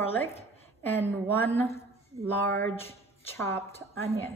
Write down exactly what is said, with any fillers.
garlic, and one large chopped onion.